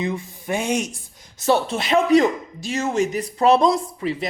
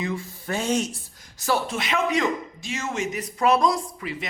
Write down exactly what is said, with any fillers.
you face. So to help you deal with these problems, prevent